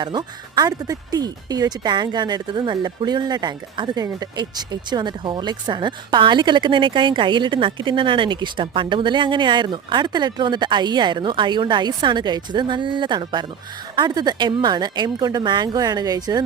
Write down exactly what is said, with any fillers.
അടുത്തത് T T വെച്ച് tank ആണ് എടുത്തത്, നല്ല പുളിയുള്ള ടാങ്ക്. അത് കഴിഞ്ഞിട്ട് എച്ച് എച്ച് വന്നിട്ട് ഹോർലിക്സ് ആണ്. പാല് കലക്കുന്നതിനേക്കാളും കയ്യിലിട്ട് നക്കി തിന്നാനാണ് എനിക്കിഷ്ടം, പണ്ട് മുതലേ അങ്ങനെയായിരുന്നു. അടുത്ത ലെറ്റർ വന്നിട്ട് ഐ ആയിരുന്നു, ഐ കൊണ്ട് ഐസ് ആണ് കഴിച്ചത്, നല്ല തണുപ്പായിരുന്നു. അടുത്തത് എം ആണ്, എം കൊണ്ട് മാംഗോ ആണ് കഴിച്ചത്.